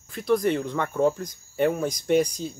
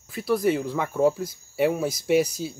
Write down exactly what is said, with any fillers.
Phytozeurus macrópolis é uma espécie